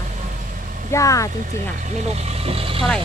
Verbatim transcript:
หญ้าจริงๆอ่ะไม่รกเท่าไหร่